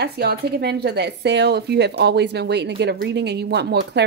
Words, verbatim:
Y'all take advantage of that sale if you have always been waiting to get a reading and you want more clarity